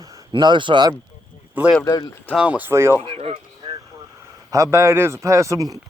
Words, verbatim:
No, sir. I live down in Thomasville. How bad is it past some